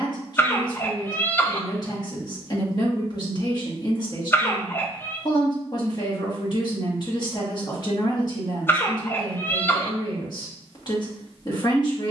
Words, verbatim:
During this period, there were no taxes and no representation in the States General. Holland was in favour of reducing them to the status of generality lands until they had paid their arrears. The French